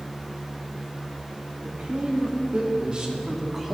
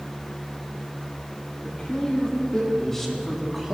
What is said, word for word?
It is for the